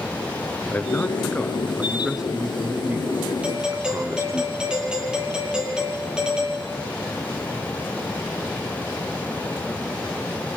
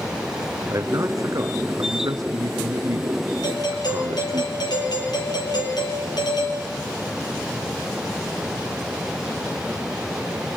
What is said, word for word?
I've not forgotten how you rescued me from evil, I promised you.